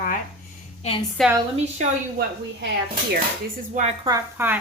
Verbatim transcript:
And so let me show you what we have here. This is why crock pot